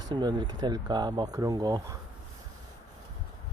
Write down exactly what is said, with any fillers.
했으면 이렇게 될까 막 그런 거